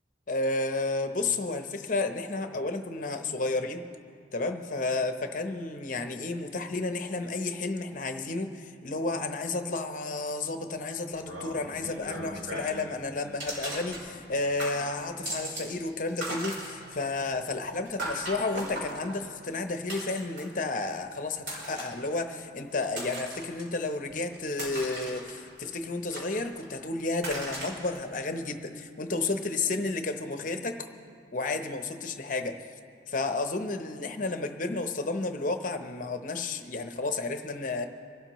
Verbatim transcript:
آه بص، هو الفكرة إن إحنا أولا كنا صغيرين. تمام. ف... فكان يعني إيه متاح لنا نحلم أي حلم إحنا عايزينه. اللي هو أنا عايز أطلع آه، ضابط، أنا عايز أطلع دكتور، أنا عايز أبقى أغنى واحد في العالم، أنا لما هبقى غني آه، هعطف على الفقير والكلام ده كله. ف... فالأحلام كانت مشروعة، وأنت كان عندك اقتناع داخلي فاهم إن أنت خلاص هتحققها. اللي هو أنت يعني أفتكر إن أنت لو رجعت آه، تفتكر وانت صغير كنت هتقول يا ده انا لما اكبر هبقى غني جدا، وانت وصلت للسن اللي كان في مخيلتك وعادي ما وصلتش لحاجه. فاظن ان احنا لما كبرنا واصطدمنا بالواقع ما عدناش يعني خلاص عرفنا ان